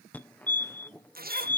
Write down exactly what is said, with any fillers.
(no speech)